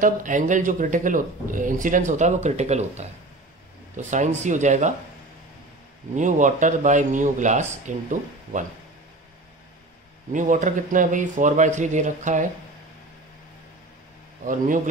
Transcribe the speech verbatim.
तब एंगल जो critical incidence होता है वो क्रिटिकल होता है। तो साइन सी हो जाएगा mu water by mu glass into one. Mu water कितना है भाई, फोर बाय थ्री दे रखा है, और म्यू